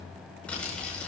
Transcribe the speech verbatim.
(no speech)